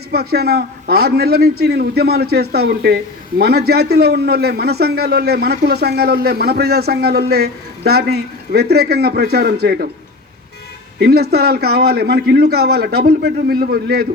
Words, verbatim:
పక్షాన ఆరు నెలల నుంచి నేను ఉద్యమాలు చేస్తూ ఉంటే మన జాతిలో ఉన్నోళ్ళే, మన సంఘాలోళ్ళే, మన కుల సంఘాలోళ్ళే, మన ప్రజా సంఘాలోళ్ళే దాన్ని వ్యతిరేకంగా ప్రచారం చేయటం. ఇళ్ళ స్థలాలు కావాలి, మనకి ఇల్లు కావాలి, డబుల్ బెడ్రూమ్ ఇల్లు లేదు.